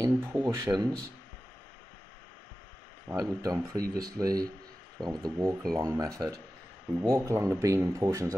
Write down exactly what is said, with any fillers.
in portions, like we've done previously, as well with the walk along method. We walk along the bean in portions.